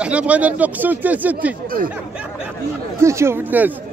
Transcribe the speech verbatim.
احنا بغينا نقصوا حتى ستين. تشوف الناس